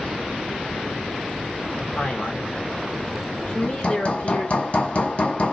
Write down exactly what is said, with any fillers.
To me, there appears